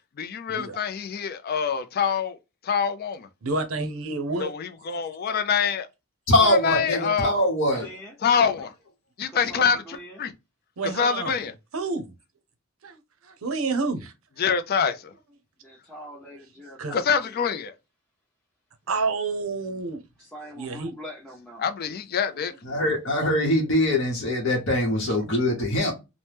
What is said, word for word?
Do you really yeah. think he hit a uh, tall, tall woman? Do I think he hit what? So he was going, what a name? Tall one, name? Uh, tall one. Tall one. You think he climbed the tree? What's the other man? Who? Lynn who? Jerry Tyson. That tall lady, Jerry Tyson. Cassandra Glenn. Oh. Same yeah, he, black no, no. I believe he got that. I heard, I heard he did and said that thing was so good to him.